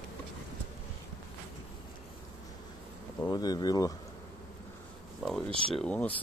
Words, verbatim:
Ovdje je bilo malo više unosa.